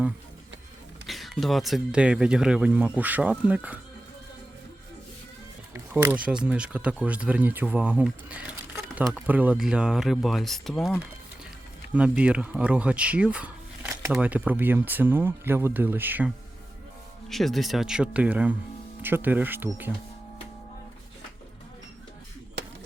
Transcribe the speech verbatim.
двадцять дев'ять гривень макушатник. Хороша знижка, також зверніть увагу. Так, прилад для рибальства. Набір рогачів. Давайте проб'ємо ціну для водилища. шістдесят чотири. чотири штуки.